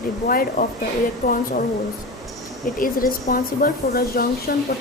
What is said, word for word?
devoid of the electrons or holes. It is responsible for the junction